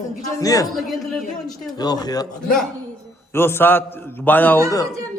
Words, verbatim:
Niye? Yok ya. Yok saat bayağı oldu.